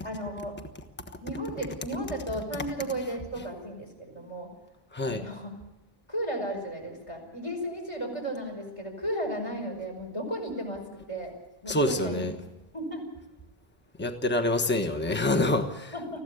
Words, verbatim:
あの日本で日本だとさんじゅうど超えですごく暑いんですけれども、はい、クーラーがあるじゃないですか。イギリスにじゅうろくどなんですけど、クーラーがないので、もうどこに行っても暑くて。そうですよね。やってられませんよね。あの